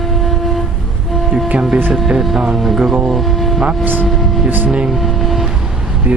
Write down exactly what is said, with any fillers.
You can visit it on Google Maps using